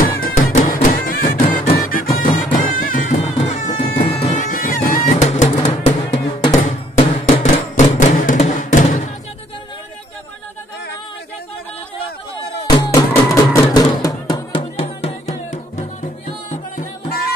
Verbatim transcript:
(no speech)